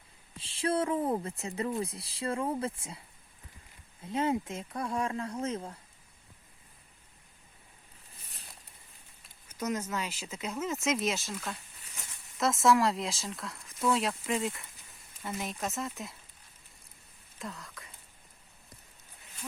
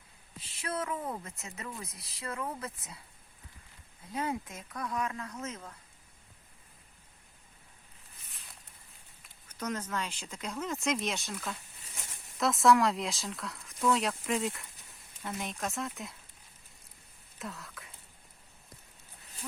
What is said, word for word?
Що робиться, друзі, що робиться? Гляньте, яка гарна глива. Хто не знає, що таке глива, це вішенка. Та сама вішенка. Хто як привик на неї казати. Так.